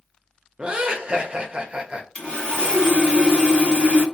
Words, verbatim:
(no speech)